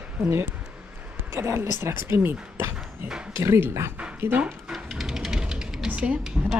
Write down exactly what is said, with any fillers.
Och nu ska det alldeles strax bli middag. Grilla idag. Vi ser.